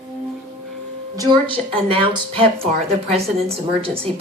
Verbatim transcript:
George announced PEPFAR, the President's Emergency